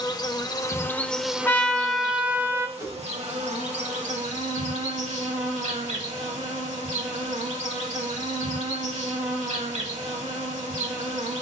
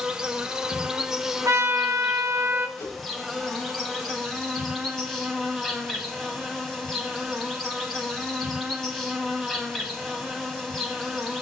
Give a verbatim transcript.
(no speech)